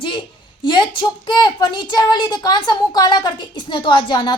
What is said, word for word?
जी ये छुप के फर्नीचर वाली दुकान से मुंह काला करके, इसने तो आज जाना